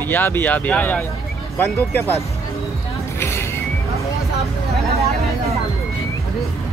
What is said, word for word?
या भी या भी या, या, या। बंदूक के पास